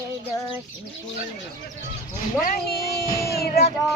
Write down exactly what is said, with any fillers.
દસ નહીં રાજા